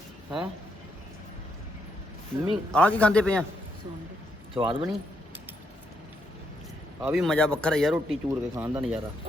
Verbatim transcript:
ਹੈ ਮੰਮੀ ਆ ਕੀ ਖਾਂਦੇ ਪਏ ਆ ਸਵਾਦ ਬਣੀ ਆ ਵੀ ਮਜ਼ਾ ਵੱਖਰਾ ਯਾਰ ਰੋਟੀ ਚੂਰ ਕੇ ਖਾਣ ਦਾ ਨਜ਼ਾਰਾ